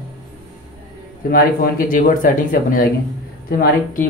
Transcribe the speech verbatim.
तो हमारी फ़ोन के कीबोर्ड सेटिंग से अपने जाएंगे तो हमारी की